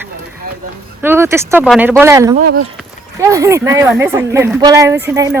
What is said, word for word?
रु त्यस्तो भनेर बोलाइहाल्नु भयो अब बोलाएपछि नै